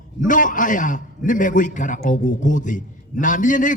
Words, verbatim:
no aya ni meguikara oguko thi na niĩ